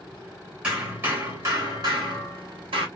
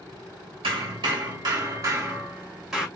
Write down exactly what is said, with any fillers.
(no speech)